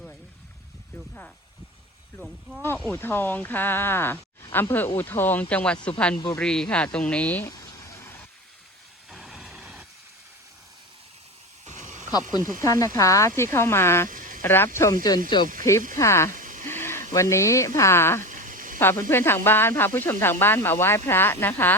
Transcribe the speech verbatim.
สวยดูค่ะหลวงพ่ออู่ทองค่ะอำเภออู่ทองจังหวัดสุพรรณบุรีค่ะตรงนี้ขอบคุณทุกท่านนะคะที่เข้ามารับชมจนจบคลิปค่ะวันนี้พาพาเพื่อนๆทางบ้านพาผู้ชมทางบ้านมาไหว้พระนะคะ